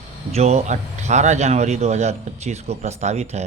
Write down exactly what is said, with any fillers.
जो अठारह जनवरी दो हज़ार पच्चीस को प्रस्तावित है